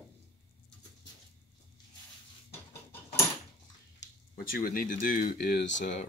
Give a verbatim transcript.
What you would need to do is uh,